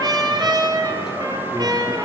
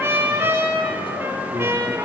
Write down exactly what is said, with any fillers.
(no speech)